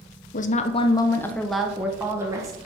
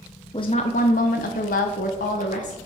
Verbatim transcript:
Was not one moment of her love worth all the rest?